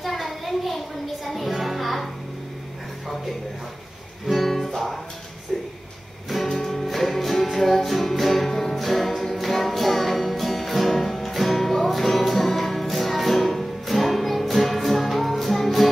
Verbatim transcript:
จะมาเล่นเพลงคนมีเสน่ห์นะคะเขาเก่งเลยครับสามสี่เธอที่เธอเธอจะรักกันโอ้เธอ